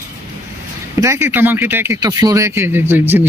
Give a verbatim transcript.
এটা এক একটা মার্কেটে এক একটা ফ্লোরে এক এক জিনিস